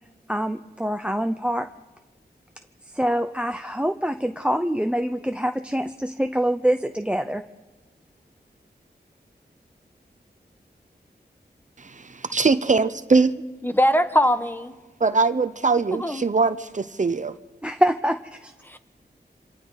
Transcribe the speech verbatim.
um, for Highland Park. So I hope I could call you and maybe we could have a chance to take a little visit together. She can't speak. You better call me. But I would tell you she wants to see you.